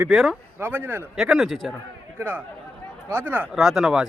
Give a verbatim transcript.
మీ పేరు? రామంజనేయులు. ఎక్కడి నుంచి వచ్చారు? ఇక్కడ రాతన రాతన వాసి.